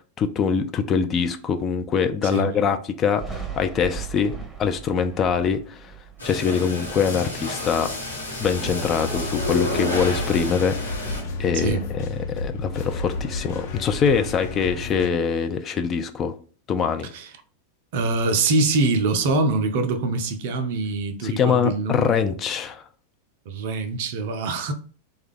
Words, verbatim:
tutto, il tutto il disco, comunque dalla Sì. grafica ai testi, alle strumentali, cioè si vede comunque un artista ben centrato su quello che vuole esprimere Sì. e è davvero fortissimo. Non so se sai che esce, esce il disco domani. Eh, sì, sì, lo so, non ricordo come si chiami, tu Si ricordi il chiama nome? Ranch. Ranch, va.